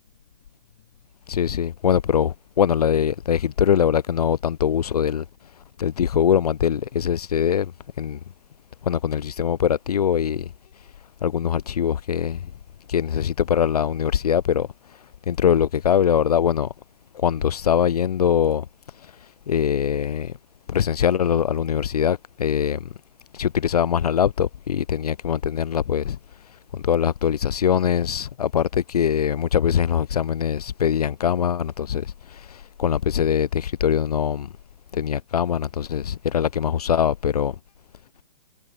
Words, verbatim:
Sí, sí. Bueno, pero bueno, la de, la de escritorio, la verdad que no hago tanto uso del, del disco duro, más del S S D, en, bueno, con el sistema operativo y algunos archivos que, que necesito para la universidad, pero dentro de lo que cabe, la verdad, bueno, cuando estaba yendo eh, presencial a la, a la universidad, eh, se utilizaba más la laptop y tenía que mantenerla pues con todas las actualizaciones, aparte que muchas veces en los exámenes pedían cámara, entonces con la P C de, de escritorio no tenía cámara, entonces era la que más usaba, pero